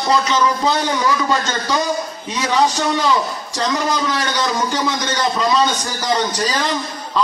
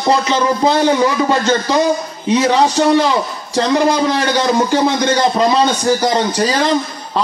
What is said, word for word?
కోట్ల రూపాయల లోటు బడ్జెట్ తో ఈ రాష్ట్రంలో చంద్రబాబు నాయుడు గారు ముఖ్యమంత్రిగా ప్రమాణ స్వీకారం చేయడం